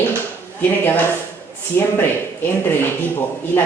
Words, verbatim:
tiene que haber siempre entre el equipo y la